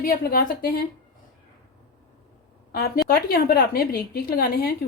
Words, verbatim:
भी आप लगा सकते हैं। आपने कट यहाँ पर आपने ब्रेक ब्रेक लगाने हैं।